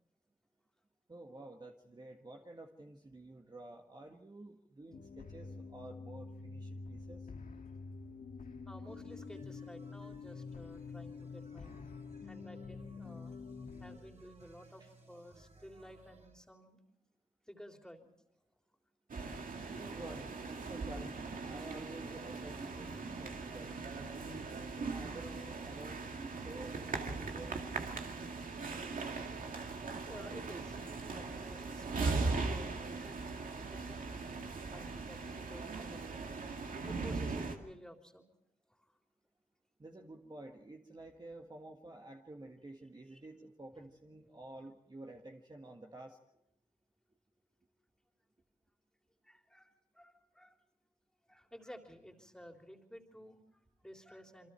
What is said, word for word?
Oh wow, that's great. What kind of things do you draw? Are you doing sketches or more finished pieces? Uh, mostly sketches right now, just uh, trying to get my hand back in. Uh, have been doing a lot of uh, still life and some figures drawing. Oh god, that's so challenging. I always end up looking at the plants and wandering around so visually. Uh, it is when you start to imagine tiny textures, it forces you to really observe. That's a good point. It's like a form of uh, active meditation, isn't it? Focusing all your attention on the task. Exactly, it's a great way to distress and